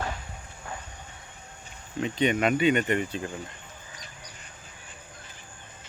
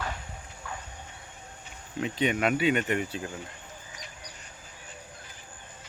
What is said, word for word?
மிக்க நன்றியினை தெரிவிச்சுக்கிறேங்க.